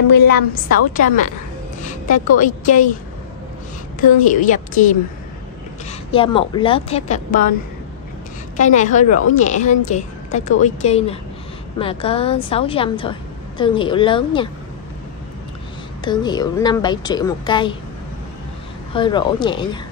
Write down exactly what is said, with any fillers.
hai mươi lăm sáu trăm ạ. Takoichi, thương hiệu dập chìm, da một lớp thép carbon. Cây này hơi rỗ nhẹ hơn anh chị. Takoichi nè, mà có sáu trăm thôi. Thương hiệu lớn nha. Thương hiệu năm bảy triệu một cây. Hơi rỗ nhẹ nha.